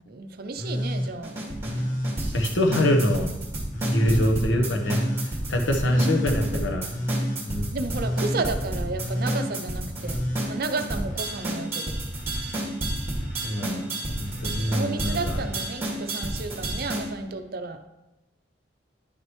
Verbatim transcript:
寂しいね。じゃあ一春の友情というかね、たったさんしゅうかんだったから。でもほら濃さだからやっぱ長さじゃなくて、長さも濃さもなくて濃密だったんだね、きっとさんしゅうかんね、あのさんにとったら。